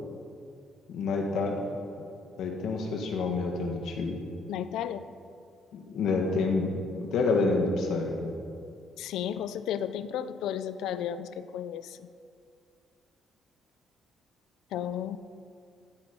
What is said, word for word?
Na Itália. Aí tem uns festival meio alternativo. Na Itália? Né, tem, tem a galera do Psy. Sim, com certeza. Tem produtores italianos que eu conheço. Então,